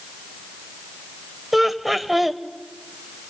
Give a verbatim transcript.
(no speech)